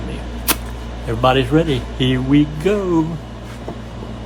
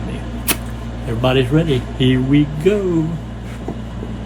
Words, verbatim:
Everybody's ready. Here we go.